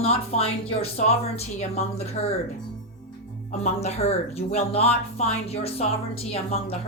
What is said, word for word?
not find your sovereignty among the herd. Among the herd. You will not find your sovereignty among the herd.